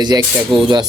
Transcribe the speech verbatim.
এই যে একটা গরু আছে।